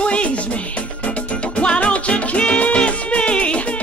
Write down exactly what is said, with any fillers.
Squeeze me. Why don't you kiss me?